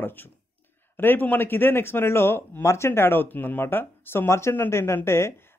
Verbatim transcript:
వాడచ్చు. రేపు మనకి ఇదే నెక్స్ట్ మనీలో మర్చెంట్ యాడ్ అవుతుంది అనమాట. సో మర్చెంట్ అంటే ఏంటంటే